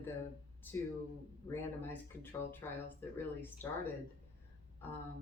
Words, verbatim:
The two randomized control trials that really started um,